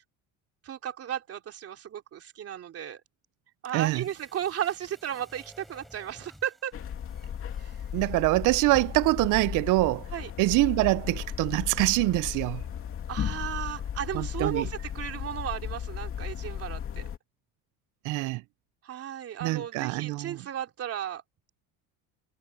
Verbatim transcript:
風格があって、私はすごく好きなので。ああ、いいでうん。すね。こういう話してたらまた行きたくなっちゃいました。だから私は行ったことないけど、はい。エジンバラって聞くと懐かしいんですよ。ああ、あ、でもほんとに。そう乗せてくれるものはあります、なんかエジンバラって。ええ。はい、あの、ぜなんかあひチェンのスがあったら